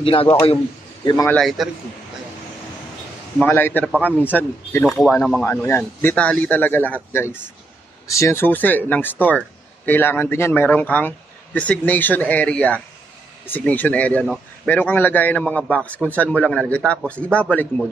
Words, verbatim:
Ginagawa ko yung, yung mga lighter. Mga lighter pa nga, minsan kinukuha ng mga ano yan. Detalye talaga lahat, guys. So, yung susi ng store, kailangan din yan. Meron kang designation area. Designation area, no? Meron kang lagayan ng mga box kung saan mo lang nalagay. Tapos, ibabalik mo